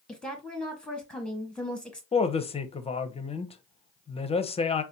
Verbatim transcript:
If that were not forthcoming, the most ex- For the sake of argument, let us say I